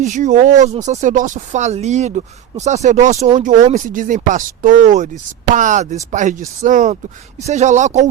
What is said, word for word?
religioso, um sacerdócio falido, um sacerdócio onde homens se dizem pastores, padres, pais de santo, e seja lá qual